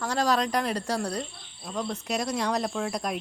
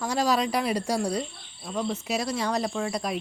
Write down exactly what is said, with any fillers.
അങ്ങനെ പറഞ്ഞിട്ടാണ് എടുത്തു തന്നത്. അപ്പോൾ ബിസ്ക്കറ്റൊക്കെ ഞാൻ വല്ലപ്പോഴായിട്ട് കഴിക്കും.